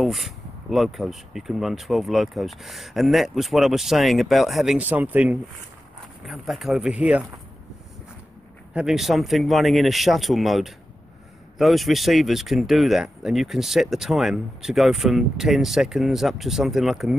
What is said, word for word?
twelve locos. You can run twelve locos, and that was what I was saying about having something. Going back over here, having something running in a shuttle mode. Those receivers can do that, and you can set the time to go from ten seconds up to something like a minute.